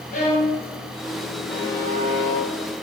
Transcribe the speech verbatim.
(no speech)